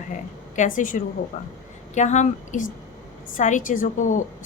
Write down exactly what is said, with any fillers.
है, कैसे शुरू होगा, क्या हम इस सारी चीज़ों को